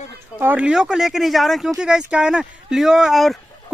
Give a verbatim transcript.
और लियो को लेके नहीं जा रहे हैं क्योंकि गाइस क्या है ना, लियो और